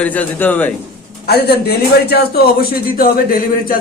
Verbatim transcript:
Recharge দিতে হবে ভাই? আচ্ছা ডেলিভারি চার্জ তো অবশ্যই দিতে হবে। Delivery charge